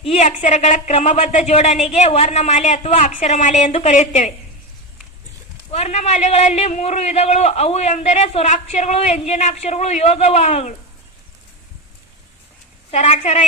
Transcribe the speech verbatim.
ಈ ಅಕ್ಷರಗಳ ಕ್ರಮಬದ್ಧ ಜೋಡಣೆಗೆ ವರ್ಣಮಾಲೆ ಅಥವಾ ಅಕ್ಷರಮಾಲೆ ಎಂದು ಕರೆಯುತ್ತೇವೆ. ವರ್ಣಮಾಲೆಗಳಲ್ಲಿ ಮೂರು ವಿಧಗಳು. ಅವು ಎಂದರೆ ಸ್ವರಾಕ್ಷರಗಳು, ವ್ಯಂಜನಾಕ್ಷರಗಳು, ಯೋಗವಾಹಗಳು. ಸ್ವರಾಕ್ಷರ